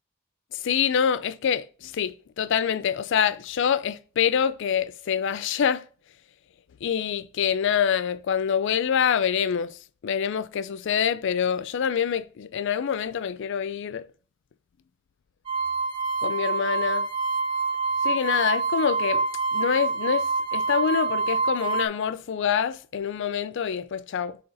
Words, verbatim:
Sí, no, es que sí, totalmente. O sea, yo espero que se vaya y que nada, cuando vuelva veremos, veremos qué sucede, pero yo también me, en algún momento me quiero ir con mi hermana. Sí que nada, es como que no es, no es, está bueno porque es como un amor fugaz en un momento y después chau.